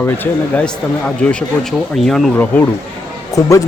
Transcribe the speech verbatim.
આવે છે અને ગાઈસ તમે આ જોઈ શકો છો અહીંયાનું રહોડું ખૂબ જ